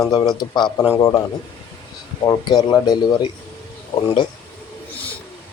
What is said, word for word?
തിരുവനന്തപുരത്ത് പാപ്പനംകോടാണ്. All Kerala delivery ഉണ്ട്.